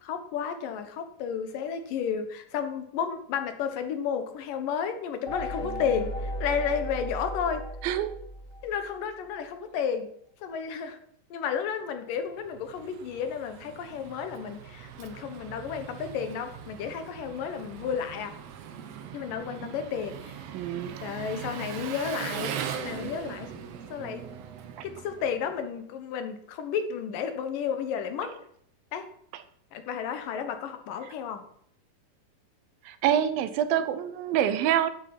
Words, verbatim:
Khóc quá trời, khóc từ sáng tới chiều, xong bố ba mẹ tôi phải đi mua một con heo mới nhưng mà trong đó lại không có tiền, lại lại về dỗ tôi. Nó không đó, trong đó lại không có tiền. Xong rồi nhưng mà lúc đó mình kiểu con nít mình cũng không biết gì nên là thấy có heo mới là mình mình không mình đâu có quan tâm tới tiền đâu, mình chỉ thấy có heo mới là mình vui lại à, nhưng mình đâu có quan tâm tới tiền. Ừ. Trời ơi, sau này mới nhớ lại, sau này mới nhớ lại, sau này cái số tiền đó mình mình không biết mình để được bao nhiêu mà bây giờ lại mất. Đấy. Và hồi đó hồi đó bà có học bỏ heo không? Ê, ngày xưa tôi cũng để heo